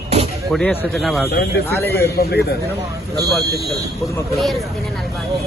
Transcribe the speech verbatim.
கொடியரசு தின வாழ்த்து. பொதுமக்கள்